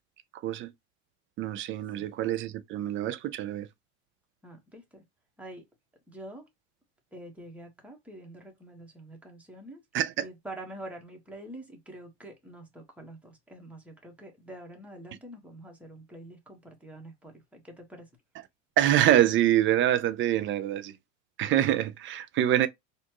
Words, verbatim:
Cosa, no sé, no sé cuál es ese, pero me la voy a escuchar a ver. Ah, ¿viste? Ahí, yo eh, llegué acá pidiendo recomendación de canciones y para mejorar mi playlist y creo que nos tocó a las dos. Es más, yo creo que de ahora en adelante nos vamos a hacer un playlist compartido en Spotify. ¿Qué te parece? Sí, suena bastante bien, la verdad, sí. Muy buena.